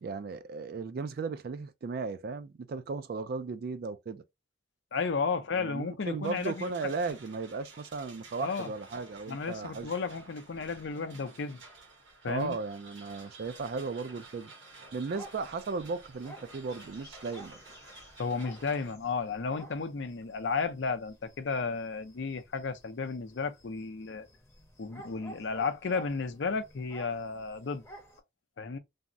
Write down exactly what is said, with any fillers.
يعني الجيمز كده بيخليك اجتماعي، فاهم إن انت بتكون صداقات جديده وكده. ايوه اه فعلا، وممكن وممكن يكون برضه علاج يكون للوحده. علاج، ما يبقاش مثلا متوحد اه، ولا حاجه، او ما انا انت لسه كنت بقول عايز. لك ممكن يكون علاج للوحده وكده. فاهم. اه يعني انا شايفها حلوه برضه لكده، بالنسبه حسب الموقف اللي انت فيه برضه، مش دايما. هو مش دايما اه، يعني لو انت مدمن الالعاب لا ده انت كده، دي حاجه سلبيه بالنسبه لك، وال... وال- والالعاب كده بالنسبه لك هي ضد. فاهمني.